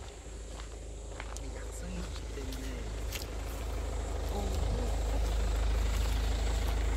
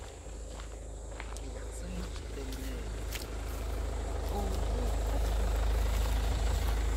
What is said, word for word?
อยากซื้อเต็มเลยโอ้